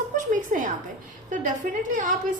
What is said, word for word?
सब कुछ मिक्स है यहाँ पे। तो डेफिनेटली आप इस